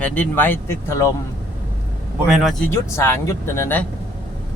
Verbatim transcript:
แผ่นดินไหวตึกถล่มบ่แม่นว่าสิหยุดสร้างหยุดจังนั้นเด้